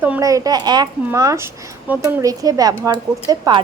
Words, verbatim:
তোমরা এটা এক মাস মতন রেখে ব্যবহার করতে পারো।